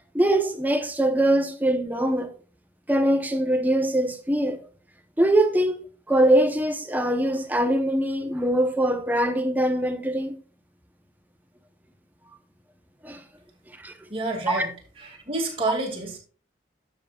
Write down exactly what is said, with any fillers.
This makes struggles feel normal. Connection reduces fear. Do you think colleges uh, use alumni more for branding than mentoring? You're right. These colleges